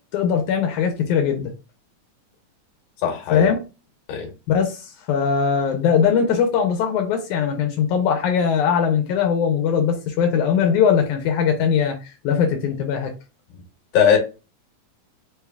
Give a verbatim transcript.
تقدر تعمل حاجات كتيره جدا. صح، ايوه. فاهم؟ ايوه. بس فده ده اللي انت شفته عند صاحبك بس، يعني ما كانش مطبق حاجه اعلى من كده، هو مجرد بس شويه الاوامر دي، ولا كان في حاجه تانية لفتت انتباهك؟